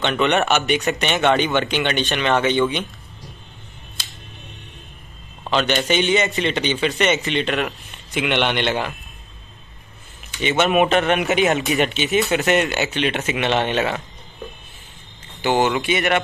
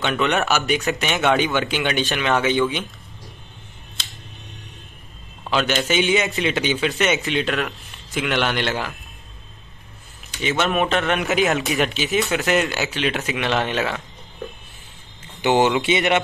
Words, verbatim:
Controller. आप देख सकते हैं गाड़ी वर्किंग कंडीशन में आ गई होगी और जैसे ही लिया एक्सीलेटर, ये फिर से एक्सीलेटर सिग्नल आने लगा। एक बार मोटर रन करी हल्की झटकी सी, फिर से एक्सीलेटर सिग्नल आने लगा। तो रुकिए जरा